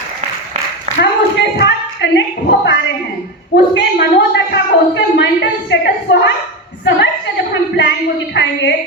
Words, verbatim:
हम उसके साथ कनेक्ट हो पा रहे हैं, उसके मनोदशा को, उसके मेंटल स्टेटस को हम समझ कर जब हम प्लान को दिखाएंगे